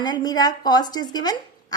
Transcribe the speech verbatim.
Final Mira cost is given